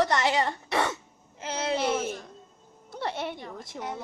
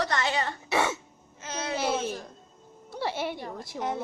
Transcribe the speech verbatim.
大啊 ，Ellie， 應該 Ellie 好似我。